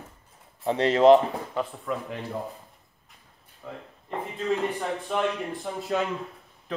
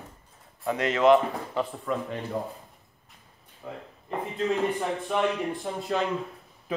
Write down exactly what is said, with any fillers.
And there you are, that's the front end off. Right. If you're doing this outside in the sunshine,